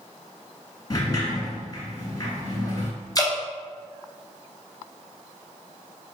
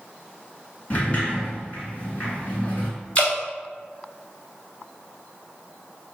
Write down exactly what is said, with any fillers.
(no speech)